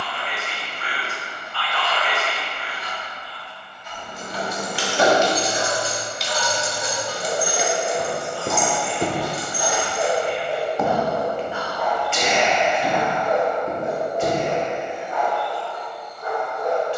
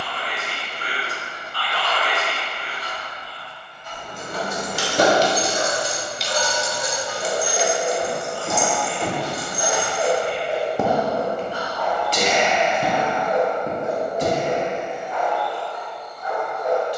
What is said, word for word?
Damn. Damn.